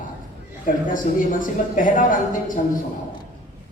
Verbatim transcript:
कविता सुनिए मन से। मैं पहला और अंतिम छंद सुनाऊं।